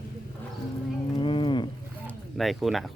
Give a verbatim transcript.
ได้คู่หน้า